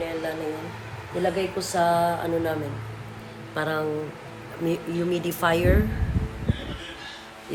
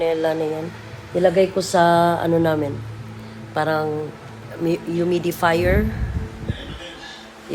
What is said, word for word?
Tela na yan. Ilagay ko sa ano namin, parang humidifier.